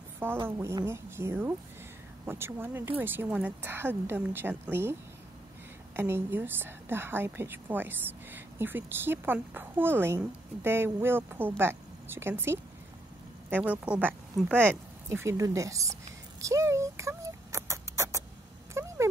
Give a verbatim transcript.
following you, what you want to do is you want to tug them gently and then use the high-pitched voice. If you keep on pulling, they will pull back. As you can see, they will pull back. But if you do this, Carrie, come here.